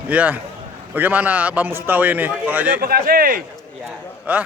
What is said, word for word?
Iya. Bagaimana Bang Mustawi ini, Bang Haji? Bekasi. Iya. Hah?